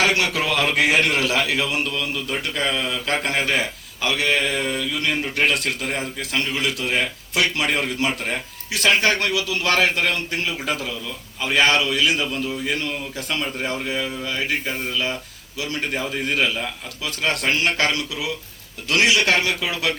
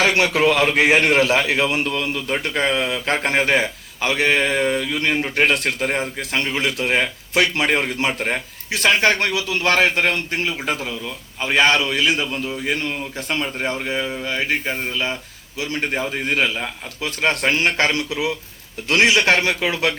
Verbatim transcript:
ಕಾರ್ಮಿಕರು ಅವ್ರಿಗೆ ಏನಿರಲ್ಲ. ಈಗ ಒಂದು ಒಂದು ದೊಡ್ಡ ಕಾರ್ಖಾನೆ ಆದರೆ ಅವ್ರಿಗೆ ಯೂನಿಯನ್ ಟ್ರೇಡರ್ಸ್ ಇರ್ತಾರೆ, ಅದಕ್ಕೆ ಸಂಘಗಳು ಇರ್ತಾರೆ, ಫೈಟ್ ಮಾಡಿ ಅವ್ರಿಗೆ ಇದು ಮಾಡ್ತಾರೆ. ಈ ಸಣ್ಣ ಕಾರ್ಯಕ್ರಮ ಇವತ್ತು ಒಂದು ವಾರ ಇರ್ತಾರೆ, ಒಂದು ತಿಂಗಳು ಬಿಟ್ಟಾತಾರೆ. ಅವರು ಅವ್ರು ಯಾರು, ಎಲ್ಲಿಂದ ಬಂದು ಏನು ಕೆಲಸ ಮಾಡ್ತಾರೆ, ಅವ್ರಿಗೆ ಐ ಡಿ ಕಾರ್ಡ್ ಇರಲ್ಲ, ಗೌರ್ಮೆಂಟದ್ದು ಯಾವುದೇ ಇದಿರಲ್ಲ. ಅದಕ್ಕೋಸ್ಕರ ಸಣ್ಣ ಕಾರ್ಮಿಕರು, ಧ್ವನಿ ಇಲ್ಲದ ಕಾರ್ಮಿಕರ ಬಗ್ಗೆ